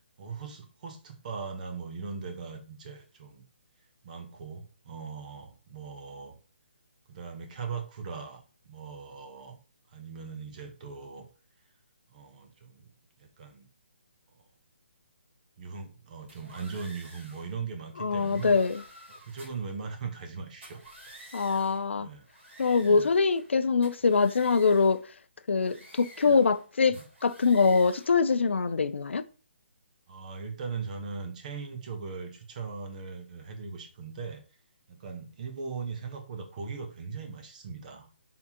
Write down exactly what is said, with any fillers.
어, 호스, 호스트바나 뭐 이런 데가 이제 좀 많고, 어, 뭐, 그 다음에 캬바쿠라, 뭐, 아니면은 이제 또, 어, 좀 약간, 어, 유흥, 어, 좀 안 좋은 유흥, 뭐 이런 게 많기 아, 때문에, 네. 그쪽은 웬만하면 가지 마십시오. 네, 아, 그럼 뭐 네. 선생님께서는 혹시 마지막으로 그 도쿄 네. 맛집 같은 거 추천해 주실 만한 데 있나요? 어, 일단은 저는 체인 쪽을 추천을 해드리고 싶은데, 약간 일본이 생각보다 고기가 굉장히 맛있습니다.